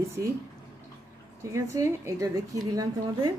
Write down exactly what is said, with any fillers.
দিছি। ঠিক আছে, এটা দেখিয়ে দিলাম তোমাদের।